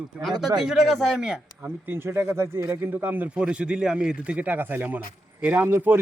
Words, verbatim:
আমি তো তিনশো টাকা চাই আমি আমি তিনশো টাকা চাইছি এরা কিন্তু আমাদের পরিশোধ দিলে আমি এদের থেকে টাকা চাইলাম না এরা আমাদের